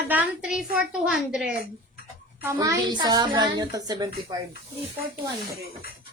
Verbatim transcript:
Madam, three for two hundred. Kamay, isa, brand new, seventy-five. three for two hundred.